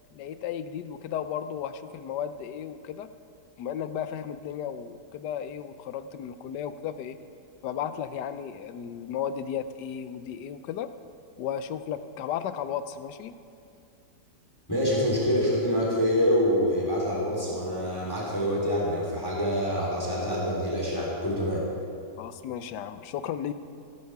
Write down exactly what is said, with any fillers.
لقيت اي جديد وكده، وبرضه هشوف المواد ايه وكده. بما انك بقى فاهم الدنيا وكده ايه، واتخرجت من الكليه وكده، فايه فببعت لك يعني المواد ديت ايه ودي ايه وكده، واشوف لك هبعت لك على الواتس. ماشي. ماشي، في مشكله، شوف معاك في ايه وابعت لي على الواتس، وانا معاك في الوقت يعني، لو في حاجه هبقى اساعدك، ما تقلقش يعني، كله تمام. خلاص ماشي يا عم، شكرا ليك.